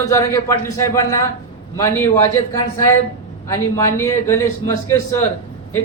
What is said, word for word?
जरांगे पाटील साहेबांना, माननीय वाजेद खान साहेब आणि माननीय गणेश मस्के सर